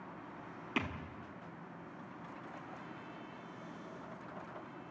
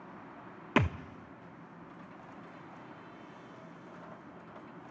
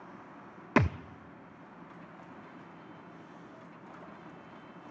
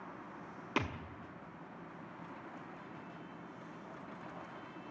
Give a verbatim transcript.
(no speech)